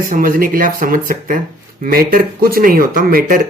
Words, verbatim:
समझने के लिए आप समझ सकते हैं। मैटर कुछ नहीं होता, मैटर